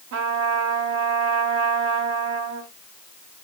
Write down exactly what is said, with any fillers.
(no speech)